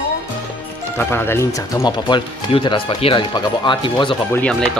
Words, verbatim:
Ta pa na daljinca, doma pa pol jutra spakirali, pa ga bo ati vozil, pa bolijam leto.